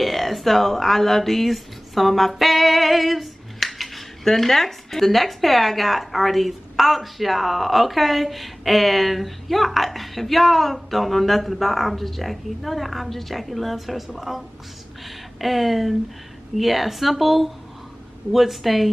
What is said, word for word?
Yeah, so I love these. Some of my faves. The next, the next pair I got are these Uggs, y'all. Okay, and y'all, if y'all don't know nothing about I'm Just Jackie, know that I'm Just Jackie loves her some Uggs. And yeah, simple wood stain